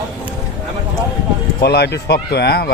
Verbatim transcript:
কলা একটু শক্ত, হ্যাঁ।